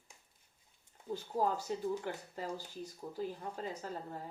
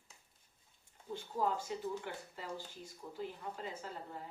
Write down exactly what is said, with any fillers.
उसको आपसे दूर कर सकता है उस चीज़ को। तो यहाँ पर ऐसा लग रहा है